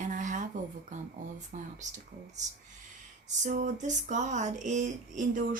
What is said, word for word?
and I have overcome all of my obstacles. So this card, it, in the